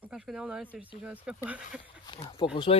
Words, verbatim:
Eu acho que deu um hora, se já escapou. Fokusoj.